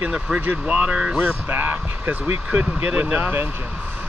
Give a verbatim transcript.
in the frigid waters. We're back because we couldn't get enough. With a vengeance.